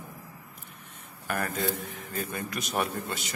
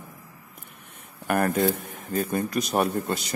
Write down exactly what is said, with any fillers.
and uh, we are going to solve a question